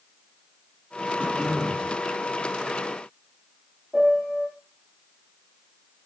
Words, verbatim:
(no speech)